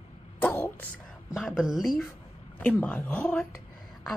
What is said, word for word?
thoughts, my belief in my heart. I